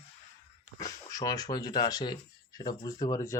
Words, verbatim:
সময় সময় যেটা আসে সেটা বুঝতে পারি যে